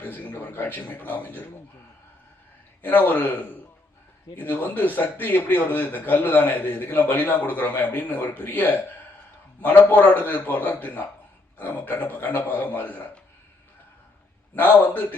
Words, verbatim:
பேசுகின்ற ஒரு காட்சி அமைப்பு அமைஞ்சிருக்கும். ஏன்னா ஒரு இது வந்து சக்தி எப்படி வருது, இந்த கல் தானே இது, இதுக்கெல்லாம் பலிலாம் கொடுக்குறோமே அப்படின்னு ஒரு பெரிய மனப்போராட்டத்தில் போல் தான் தின்னான். நம்ம கண்ணப்ப கண்ணப்பாக மாறுகிறார். நான் வந்து